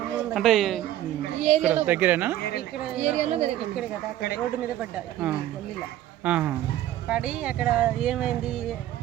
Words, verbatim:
అంటే దగ్గరేనా ఏరియాలో ఇక్కడే కదా రోడ్డు మీద పడ్డా పడి అక్కడ ఏమైంది